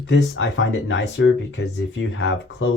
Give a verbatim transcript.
This, I find it nicer because if you have clothes